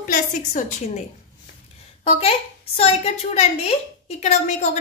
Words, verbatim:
Plus six వచ్చింది. Okay, so ఇక్కడ చూడండి, ఇక్కడ మీకు ఒక